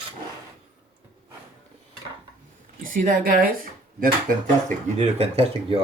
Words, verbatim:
You see that, guys? That's fantastic. You did a fantastic job.